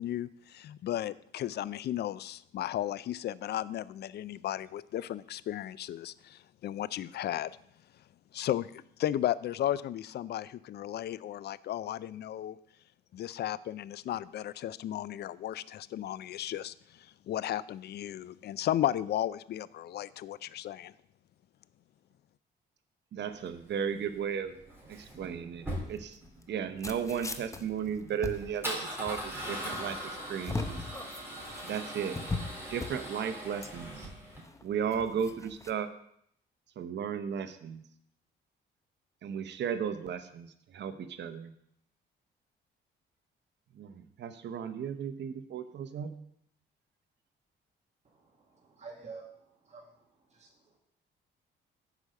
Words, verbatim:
you, but because I mean he knows my whole life. He said, but I've never met anybody with different experiences than what you've had. So think about, there's always going to be somebody who can relate, or like, oh, I didn't know this happened, and it's not a better testimony or a worse testimony. It's just what happened to you, and somebody will always be able to relate to what you're saying. That's a very good way of explaining it. It's, yeah, no one testimony is better than the other. It's all just different life experiences. That's it. Different life lessons. We all go through stuff to learn lessons. And we share those lessons to help each other. Pastor Ron, do you have anything before we close up? I, uh, um, just